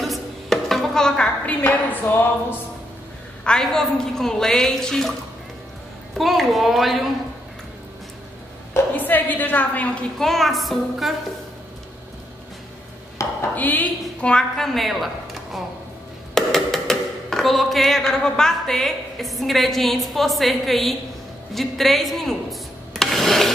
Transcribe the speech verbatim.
Eu vou colocar primeiro os ovos, aí vou vir aqui com o leite, com o óleo. Em seguida eu já venho aqui com o açúcar e com a canela, ó. Coloquei, agora eu vou bater esses ingredientes por cerca aí de três minutos.